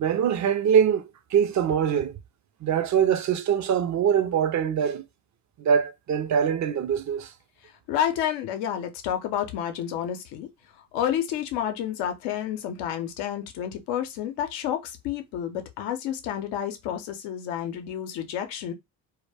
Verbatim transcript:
Manual handling kills the margin. That's why the systems are more important than that than talent in the business. Right, and uh, yeah, let's talk about margins honestly. Early stage margins are thin, sometimes ten to twenty percent. That shocks people, but as you standardize processes and reduce rejection,